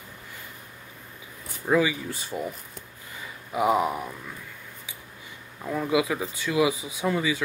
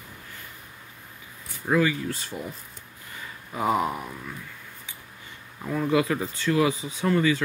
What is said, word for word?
really useful. Um, I want to go through the two, uh, so some of these are